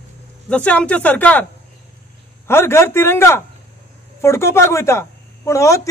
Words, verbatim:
जसे आमचे सरकार हर घर तिरंगा फडकोवपाक वयता, पण हो